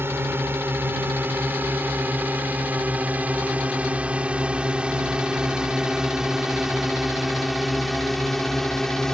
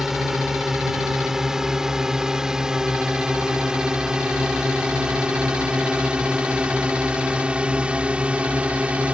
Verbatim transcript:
(no speech)